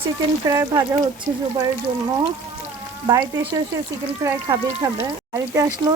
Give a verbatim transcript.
Chicken fry ভাজা হচ্ছে জুবাইয়ের জন্য। বাড়িতে এসে এসে চিকেন ফ্রাই খাবেই খাবে। বাড়িতে আসলেও